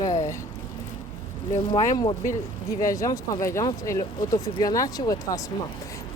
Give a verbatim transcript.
Euh, le moyen mobile divergence, convergence et l'autofusionnage sur retracement.